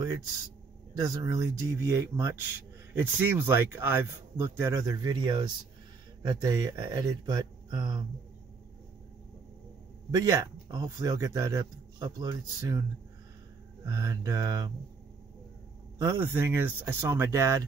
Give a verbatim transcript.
It doesn't really deviate much. It seems like I've looked at other videos that they edit, but um, but yeah, hopefully I'll get that up, uploaded soon. And um, another thing is, I saw my dad